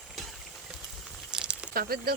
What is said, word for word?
চাপের দাও